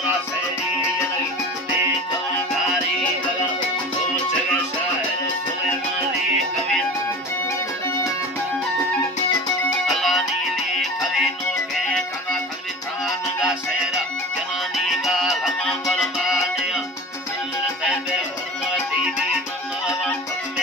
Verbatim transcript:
(no speech)